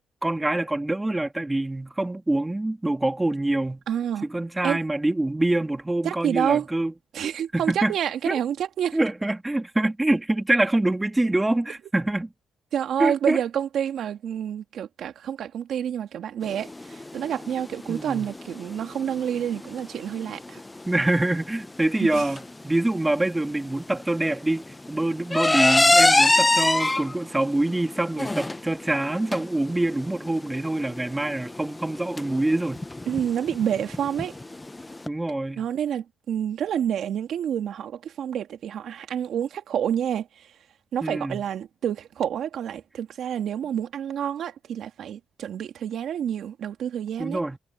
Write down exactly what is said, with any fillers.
con gái là còn đỡ là tại vì không uống đồ có cồn nhiều, À, chứ con em trai mà đi uống bia một hôm chắc coi gì như là đâu. cơ. Không chắc nha, cái này không chắc nha. Chắc là không đúng với chị đúng không? Trời ơi, bây giờ công ty mà, ừm, kiểu, cả không cả công ty đi, nhưng mà, kiểu, bạn bè ấy, tụi nó gặp nhau, kiểu, cuối tuần mà, kiểu, nó không nâng ly lên thì cũng là chuyện hơi lạ. Thế thì ờ, ví dụ mà bây giờ mình muốn tập cho đẹp đi, bơ body em muốn tập cho cuồn cuộn sáu múi đi, xong rồi tập cho chán, xong uống bia đúng một hôm đấy thôi là ngày mai là không không rõ cái múi ấy rồi. Ừm, nó bị bể form ấy. Đúng rồi. Đó, nên là, ừm, rất là nể những cái người mà họ có cái form đẹp, tại vì họ ăn uống khắc khổ nha. Nó phải, gọi Ừ. là, từ khắc khổ ấy, còn lại thực ra là nếu mà muốn ăn ngon á, thì lại phải chuẩn bị thời gian rất là nhiều, đầu tư thời gian Đúng ấy. rồi.